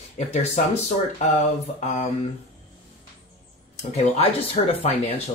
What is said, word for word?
If there's some sort of, um, okay, well, I just heard a financial